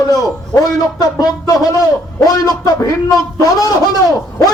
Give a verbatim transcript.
ওই লোকটা বৌদ্ধ হলো, ওই লোকটা ভিন্ন দলের হলো,